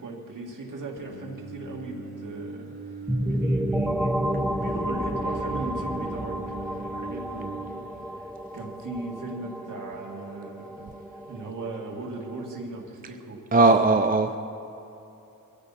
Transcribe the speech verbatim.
البوليس في كذا في افلام كتير قوي بت يعني بيروحوا لحته افلام المسلسل بيدور الحاجات. كان في فيلم بتاع اللي هو وورلد وور سي لو تفتكروا. اه اه اه